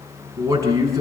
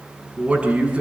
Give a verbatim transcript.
What do you think?